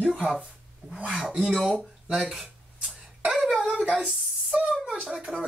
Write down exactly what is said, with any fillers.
You have, wow, you know, like, anyway, I love you guys so much, and I cannot